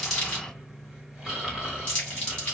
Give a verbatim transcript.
(no speech)